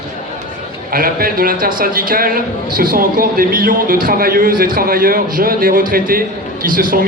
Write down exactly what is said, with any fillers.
À l'appel de l'intersyndicale, ce sont encore des millions de travailleuses et travailleurs, jeunes et retraités, qui se sont mis